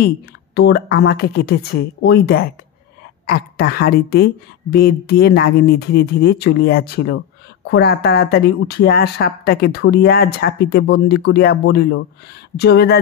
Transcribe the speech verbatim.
তোর আমাকে কেটেছে, ওই দেখ। একটা হাঁড়িতে বেত দিয়ে নাগিনী ধীরে ধীরে চলিয়াছিল। খোড়া তাড়াতাড়ি উঠিয়া সাপটাকে ধরিয়া ঝাঁপিতে বন্দি করিয়া বলিল, জমিদার